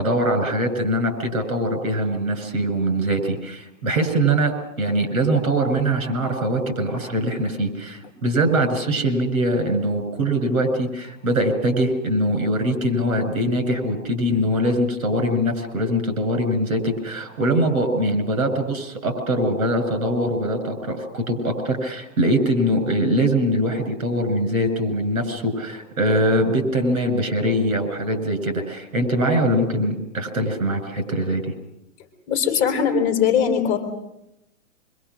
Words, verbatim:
أدوّر على حاجات إن أنا أبتدي أطوّر بيها من نَفْسي ومن ذاتي، باحس إن أنا يعني لازم أطوّر منها عشان أعرف أواكب العصر اللي إحنا فيه، بالذات بعد السوشيال ميديا إنه كُلّه دلوقتي بدأ يتجه إنه يورّيكِ إن هو قد إيه ناجح، ويبتدي إن هو لازم تطوّري من نَفْسِك ولازم تطوّري من ذاتِك، ولمّا ب يعني بدأت أبُص أكتر وبدأت أدوّر وبدأت أقرأ في كُتب أكتر، لقيت إنه آآ لازم إن الواحد يطوّر من ذاته ومن نَفْسه آآ بالتنمية البشرية وحاجات زي كده، أنتِ معايا والّا ممكن تختلفي معايا في الحتّة اللي زي دي؟ بُص بصراحة أنا بالنسبة لي يعني ق